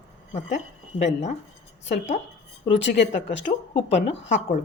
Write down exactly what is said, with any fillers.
ಮತ್ತು ಬೆಲ್ಲ, ಸ್ವಲ್ಪ ರುಚಿಗೆ ತಕ್ಕಷ್ಟು ಉಪ್ಪನ್ನು ಹಾಕ್ಕೊಳ್ಬೇಕು.